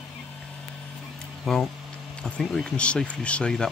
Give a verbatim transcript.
Well, I think we can safely say that